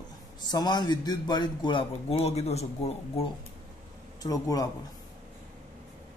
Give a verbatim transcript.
સમાન વિદ્યુત બારિત ગોળા પર, ગોળો કીધો છે, ગોળો ગોળો ચલો ગોળા પર